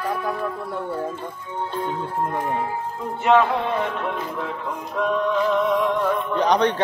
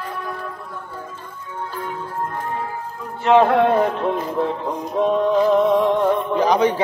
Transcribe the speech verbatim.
यो आफै